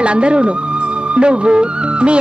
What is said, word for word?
వాళ్ళందరూను నువ్వు మీ